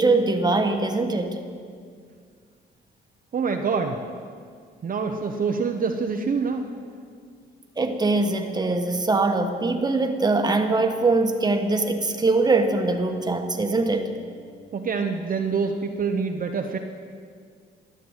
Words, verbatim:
divide, isn't it? Oh my god, now it's a social justice issue now. It is, it is sort of. People with uh, Android phones get this excluded from the group chats, isn't it? Okay, and then those people need better friends.